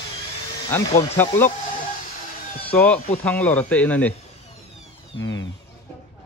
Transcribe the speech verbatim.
an kom chak lok so puthang lor te in ani hmm